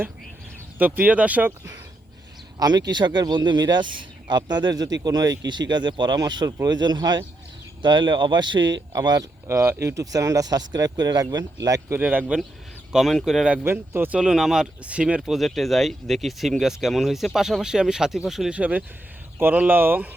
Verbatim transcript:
তো প্রিয় দর্শক, আমি কৃষকের বন্ধু মিরাজ। আপনাদের যদি কোনো এই কৃষিকাজে পরামর্শের প্রয়োজন হয় তাহলে অবশ্যই আমার ইউটিউব চ্যানেলটা সাবস্ক্রাইব করে রাখবেন, লাইক করে রাখবেন, কমেন্ট করে রাখবেন। তো চলুন আমার সিমের প্রজেক্টে যাই, দেখি সিম গাছ কেমন হয়েছে। পাশাপাশি আমি সাথী ফসল হিসেবে করলাও